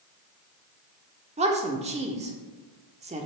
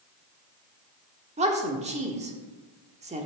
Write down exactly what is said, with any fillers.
"Try some cheese," said